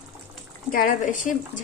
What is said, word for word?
যারা বেশি